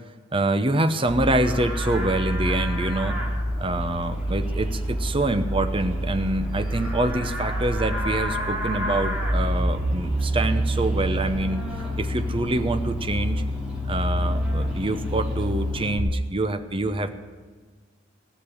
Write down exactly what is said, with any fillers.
Uh, you have summarized it so well in the end. You know, uh, it, it's it's so important, and I think all these factors that we have spoken about uh, stand so well. I mean, if you truly want to change, uh, you've got to change. You have you have